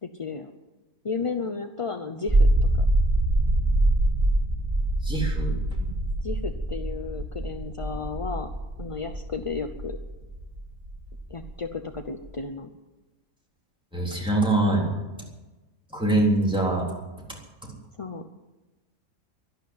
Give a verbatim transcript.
できるよ。有名なのやとあのジフとか。ジフ？ジフっていうクレンザーはあの安くでよく薬局とかで売ってるの。え、知らない。クレンザー。そう。